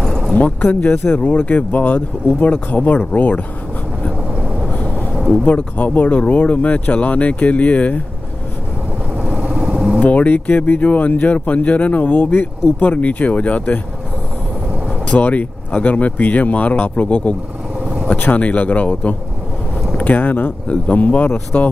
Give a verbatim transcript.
मक्खन जैसे रोड के बाद उबड़ खाबड़ रोड, उबड़ खाबड़ रोड में चलाने के लिए बॉडी के भी जो अंजर पंजर है ना वो भी ऊपर नीचे हो जाते हैं। सॉरी अगर मैं पीछे मार आप लोगों को अच्छा नहीं लग रहा हो तो। क्या है ना, लंबा रास्ता